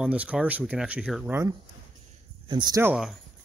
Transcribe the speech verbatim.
on this car so we can actually hear it run. And Stella